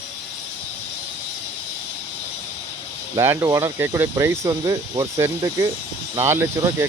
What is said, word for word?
land owner கேட்கக்கூடிய price வந்து ஒரு சென்ட்டுக்கு நாலு லட்ச ரூபா கேட்க